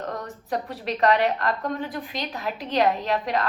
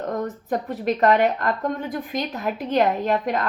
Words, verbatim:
सब कुछ बेकार है, आपका मतलब जो फेथ हट गया है या फिर